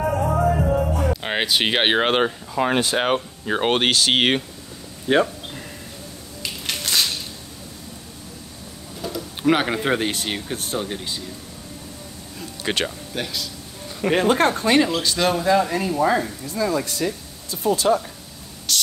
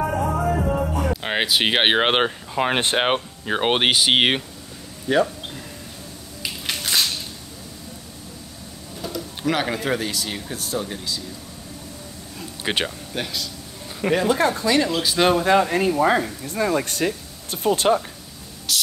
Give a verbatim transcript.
Alright, so you got your other harness out, your old E C U. Yep. I'm not going to throw the E C U because it's still a good E C U. Good job. Thanks. Yeah, look how clean it looks though without any wiring. Isn't that like sick? It's a full tuck.